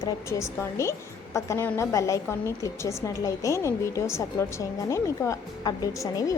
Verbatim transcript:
Subscribe చేసుకోండి. పక్కనే ఉన్న బెల్ ఐకాన్ని క్లిక్ చేసినట్లయితే నేను వీడియోస్ అప్లోడ్ చేయగానే మీకు అప్డేట్స్ అనేవి